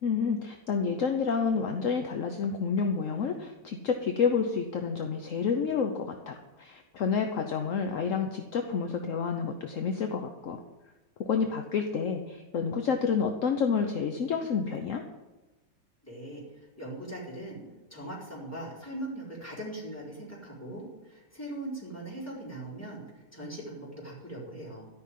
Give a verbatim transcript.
음, 난 예전이랑은 완전히 달라진 공룡 모형을 직접 비교해 볼 수 있다는 점이 제일 흥미로울 것 같아. 변화의 과정을 아이랑 직접 보면서 대화하는 것도 재밌을 것 같고. 복원이 바뀔 때 연구자들은 어떤 점을 제일 신경 쓰는 편이야? 네, 연구자들은 정확성과 설명력을 가장 중요하게 생각하고 새로운 증거나 해석이 나오면 전시 방법도 바꾸려고 해요.